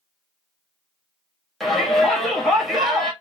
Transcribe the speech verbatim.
(no speech)